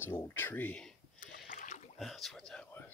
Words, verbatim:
It's an old tree. That's what that was.